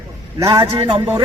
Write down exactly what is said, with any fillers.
라지 넘버를